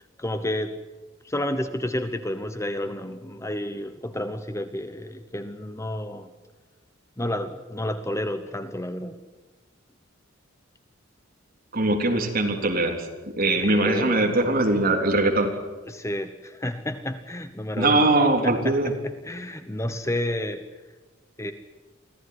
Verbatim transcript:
Como que solamente escucho cierto tipo de música, hay alguna, hay otra música que, que no, no la, no la tolero tanto, la verdad. ¿Cómo qué música no toleras? Eh, me imagino, déjame, déjame adivinar, el reggaetón. Sí, número uno. No, ¿por qué? No sé,